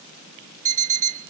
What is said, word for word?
(no speech)